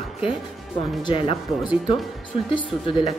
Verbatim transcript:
con gel apposito sul tessuto della